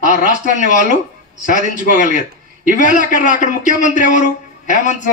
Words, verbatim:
ఆ రాష్ట్రాన్ని వాళ్ళు సాధించుకోగలిగారు. ఈవేళ అక్కడ అక్కడ ముఖ్యమంత్రి ఎవరు? హేమంత్